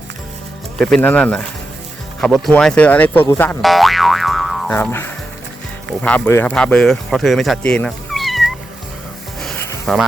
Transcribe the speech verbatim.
จะเป็นนั่นน่ะขับรถทัวร์ให้เซอร์อเล็กซ์เฟอร์กูสันนะครับโอ้ภาพเบอร์ครับภาพเบอร์เพราะเธอไม่ชัดเจนนะ